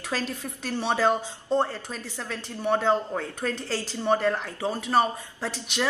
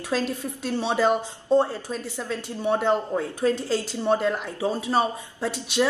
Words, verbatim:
twenty fifteen model or a twenty seventeen model or a twenty eighteen model, I don't know, but just